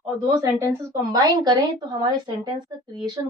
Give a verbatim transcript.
और दो sentences combine करें तो हमारे सेंटेंस का क्रिएशन